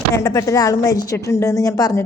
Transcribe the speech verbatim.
വേണ്ടപ്പെട്ട ഒരാൾ മരിച്ചിട്ടുണ്ടെന്ന് ഞാൻ പറഞ്ഞു